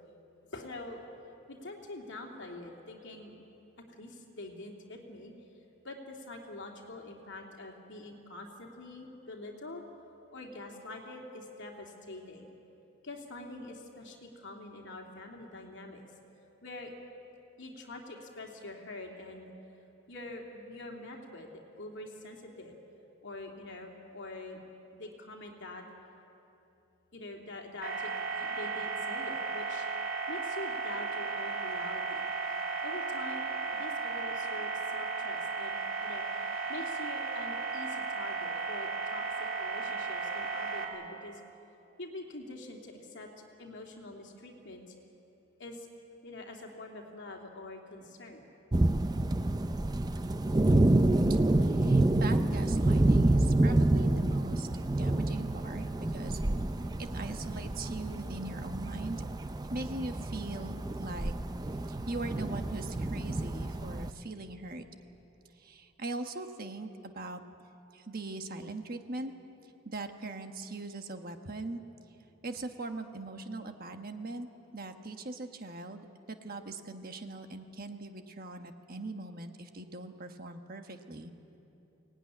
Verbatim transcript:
So we tend to downplay it, thinking at least they didn't hit me. But the psychological impact of being constantly belittled or gaslighted is devastating. Gaslighting is especially common in our family dynamics, where you try to express your hurt and you're you're met with oversensitive, or you know, or they comment that you know that that they didn't say it, which makes you doubt your own reality. Over time, this erodes your self-trust and you know makes you an easy target for toxic relationships in adulthood because you've been conditioned to accept emotional mistreatment as you know as a form of love or concern. That gaslighting is probably the most damaging part because it isolates you within your own mind, making you feel like you are the one who's crazy for feeling hurt. I also think about the silent treatment that parents use as a weapon. It's a form of emotional abandonment that teaches a child that love is conditional and can be withdrawn at any moment if they don't perform perfectly.